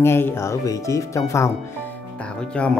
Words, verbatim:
ngay ở vị trí trong phòng, tạo cho mọi